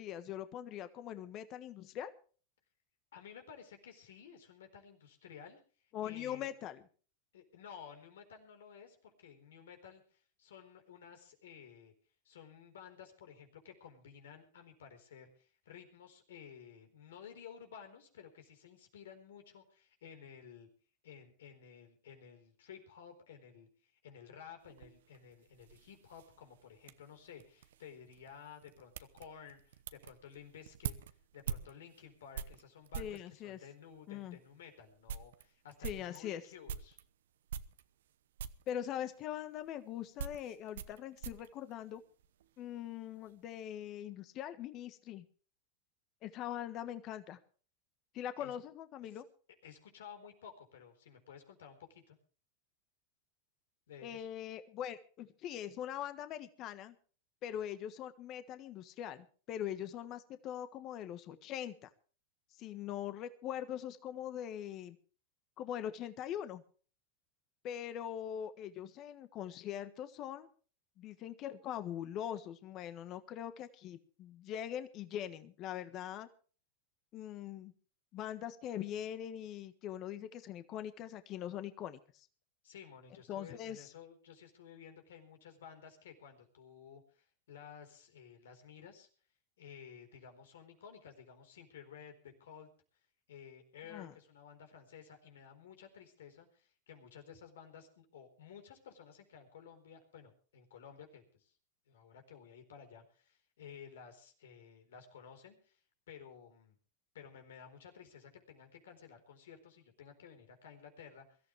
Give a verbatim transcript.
días, yo lo pondría como en un metal industrial A mí me parece que sí, es un metal industrial. o new eh, metal. eh, no, New Metal no lo es porque New Metal son unas, eh, son bandas, por ejemplo, que combinan, a mi parecer, ritmos, eh, no diría urbanos, pero que sí se inspiran mucho en el, en, en el, en el trip hop, en el, en el rap, en el, en el, en el hip hop, como por ejemplo, no sé, te diría de pronto Korn, de pronto Limp Bizkit, de pronto Linkin Park, esas son Sí, bandas que así son de es. nu, de, Mm, de nu metal, ¿no? Hasta el sí, mismo así The es. Cure. Pero ¿sabes qué banda me gusta de, ahorita re- estoy recordando, mm, de industrial? Ministry. Esa banda me encanta. ¿Sí la Es, conoces, Juan Camilo? he escuchado muy poco, pero si me puedes contar un poquito de ellos. Eh, bueno, sí, es una banda americana, pero ellos son metal industrial, pero ellos son más que todo como de los ochenta. Si no recuerdo, eso es como de, como del ochenta y uno. Pero ellos en conciertos son, dicen que fabulosos. Bueno, no creo que aquí lleguen y llenen. La verdad, mm, bandas que vienen y que uno dice que son icónicas, aquí no son icónicas. Sí, Moni, yo estuve, en Entonces, eso yo sí estuve viendo que hay muchas bandas que cuando tú las, eh, las miras, eh, digamos, son icónicas, digamos, Simply Red, The Cult, eh, Air, mm, que es una banda francesa, y me da mucha tristeza que muchas de esas bandas, n- o muchas personas en que en Colombia, bueno, en Colombia, que pues ahora que voy a ir para allá, eh, las, eh, las conocen, pero, pero me, me da mucha tristeza que tengan que cancelar conciertos y yo tenga que venir acá a Inglaterra